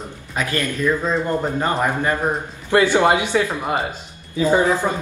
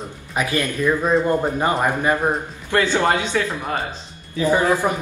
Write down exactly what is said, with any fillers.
I can't hear very well, but no, I've never... Wait, so why'd you say from us? You've heard it from...